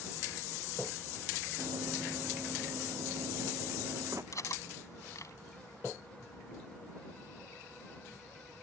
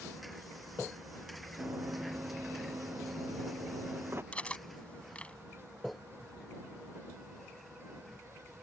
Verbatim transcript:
(no speech)